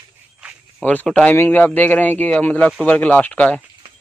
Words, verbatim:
और इसको टाइमिंग भी आप देख रहे हैं कि मतलब अक्टूबर के लास्ट का है।